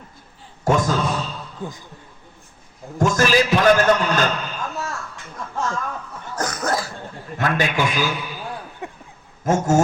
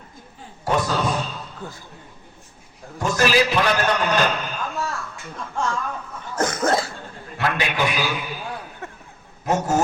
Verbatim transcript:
கொசுலே பல விதம் உண்டு. மண்டை கொசு, மூக்கு